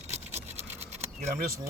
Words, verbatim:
Again, I'm just